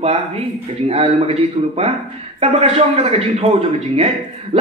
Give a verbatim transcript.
ba hi cái chừng ai mà cái chừng thu được ba các bác cái xong cái ta cái chừng thôi cho cái chừng ấy